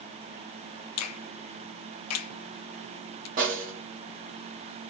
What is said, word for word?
(no speech)